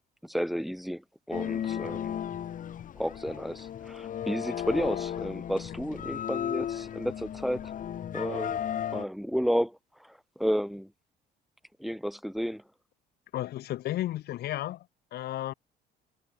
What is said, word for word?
sehr, sehr easy und ähm, auch sehr nice. Wie sieht's bei dir aus? Ähm, warst du irgendwann jetzt in letzter Zeit ähm, mal im Urlaub ähm, irgendwas gesehen? Also, es ist tatsächlich ein bisschen her. Ähm,